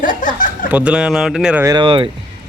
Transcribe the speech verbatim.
పొద్దున కన్నా ఉంటే నేను వేరే బావి